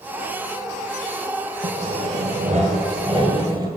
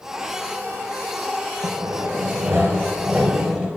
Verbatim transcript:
(no speech)